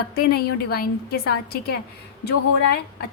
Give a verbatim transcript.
रखते नहीं हो डिवाइन के साथ, ठीक है। जो हो रहा है